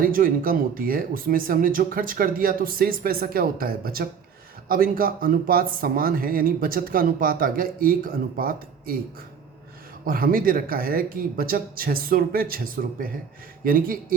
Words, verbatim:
जो इनकम होती है उसमें से हमने जो खर्च कर दिया तो शेष पैसा क्या होता है, बचत। अब इनका अनुपात समान है, यानी बचत का अनुपात आ गया एक अनुपात एक, और हमें दे रखा है कि बचत छः सौ रुपये छः सौ रुपये है, यानी कि